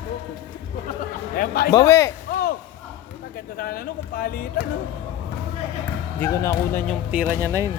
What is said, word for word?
Bawi! Oh! Maganda sana no, kung palitan no. Hindi ko nakunan yung tira niya na yun.